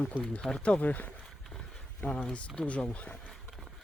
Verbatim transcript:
inhartowy z dużą